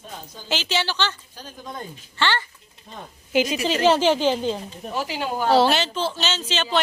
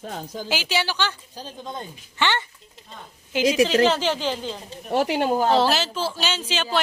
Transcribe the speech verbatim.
Saan? Saan? eighty ano ka? Saan ito balay? Ha? Ha? eighty-three. Yan, yan, yan, yan. O, tingnan mo. Oh, ngayon po, ngayon siya po